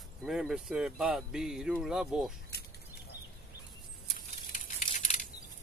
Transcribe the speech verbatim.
hemen beste bat, bi, hiru, lau, bost.